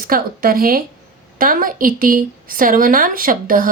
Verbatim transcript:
इसका उत्तर है तम इति सर्वनाम शब्दः